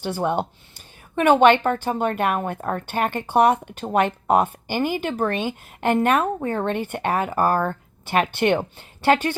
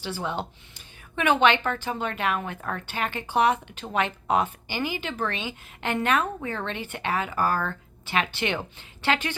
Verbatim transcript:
as well. We're going to wipe our tumbler down with our tacket cloth to wipe off any debris. And now we are ready to add our tattoo. Tattoos